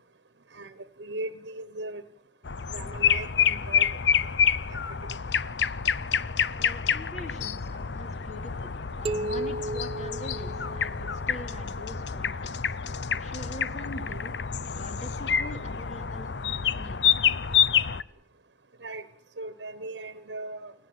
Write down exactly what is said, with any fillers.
and create these uh, drama-like and world happening. The impressions of this beautiful. On its water lilies like its tail and rose fountains. She resembled a deceitful oracle of Nero. Right. So Delhi and uh,